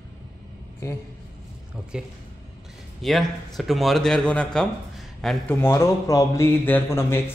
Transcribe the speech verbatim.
Okay, okay. Yeah, so tomorrow they are gonna come, and tomorrow probably they are gonna make